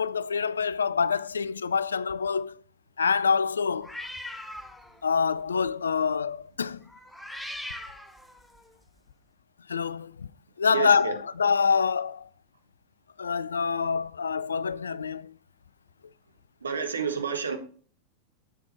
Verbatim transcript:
about the freedom fighters of Bhagat Singh, Subhash Chandra Bose, and also uh, those. Uh, hello. The Yes, yes. the, the uh, the uh, I forgot her name. Bhagat Singh, Subhash Chandra